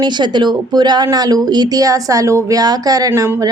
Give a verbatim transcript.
ఉపనిషత్తులు, పురాణాలు, ఇతిహాసాలు, వ్యాకరణం,